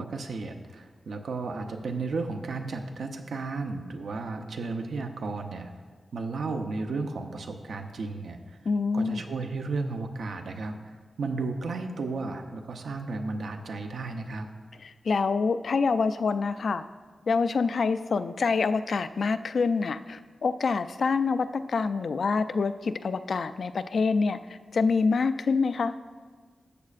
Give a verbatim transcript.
เกษตรแล้วก็อาจจะเป็นในเรื่องของการจัดนิทรรศการหรือว่าเชิญวิทยากรเนี่ยมาเล่าในเรื่องของประสบการณ์จริงเนี่ยก็จะช่วยให้เรื่องอวกาศนะครับมันดูใกล้ตัวแล้วก็สร้างแรงบันดาลใจได้นะครับแล้วถ้าเยาวชนนะคะเยาวชนไทยสนใจอวกาศมากขึ้นน่ะโอกาสสร้างนวัตกรรมหรือว่าธุรกิจอวกาศในประเทศเนี่ยจะมีมากขึ้นไหมคะ